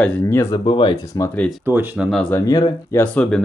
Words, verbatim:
Не забывайте смотреть точно на замеры, и особенно